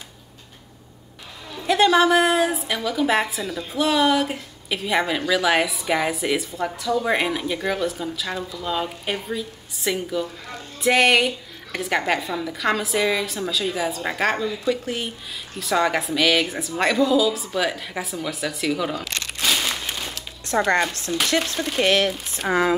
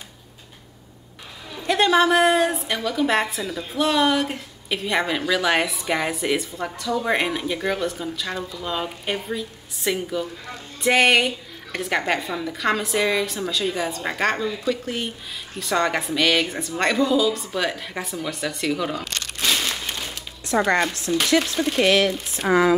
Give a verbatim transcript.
Hey there mamas, and welcome back to another vlog. If you haven't realized, guys, it is Vlogtober and your girl is going to try to vlog every single day. I just got back from the commissary, so I'm going to show you guys what I got really quickly. You saw I got some eggs and some light bulbs, but I got some more stuff too. Hold on. So I grabbed some chips for the kids. Um,